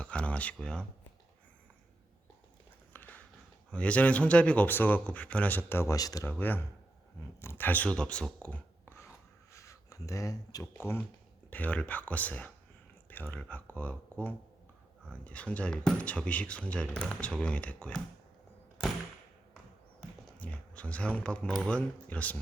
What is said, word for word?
가능하시고요. 예전엔 손잡이가 없어갖고 불편하셨다고 하시더라고요. 달수도 없었고. 근데 조금 배열을 바꿨어요. 배열을 바꿔갖고 이제 손잡이가 접이식 손잡이가 적용이 됐고요. 예, 우선 사용 방법은 이렇습니다.